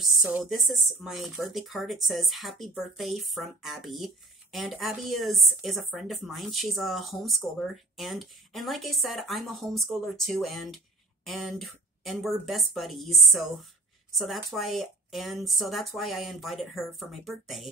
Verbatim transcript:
So this is my birthday card. It says, happy birthday from Abby. And Abby is is a friend of mine. She's a homeschooler. And and like I said, I'm a homeschooler too. And and and we're best buddies. So so that's why and so that's why I invited her for my birthday.